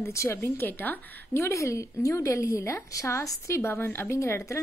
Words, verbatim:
இருந்துச்சு அப்படின்னு கேட்டா நியூ டெல்லி நியூ டெல்லியில சாஸ்திரி பவன் அப்படிங்கிற இடத்துல